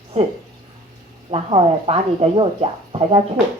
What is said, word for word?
四，然后把你的右脚踩下去。